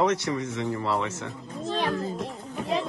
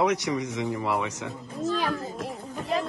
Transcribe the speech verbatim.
Чи ви займалися? Ні.